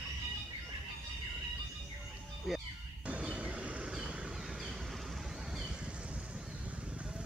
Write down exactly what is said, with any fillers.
Yeah.